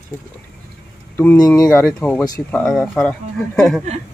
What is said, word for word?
तुम निंगे गाड़ी थोड़ा सी था खरा